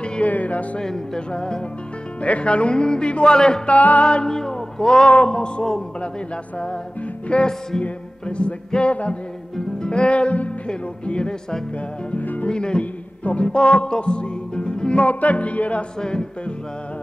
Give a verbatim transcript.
quieras enterrar, dejan hundido al estaño como sombra del azar, que siempre se queda de él el que lo quiere sacar. Minerito Potosí, no te quieras enterrar.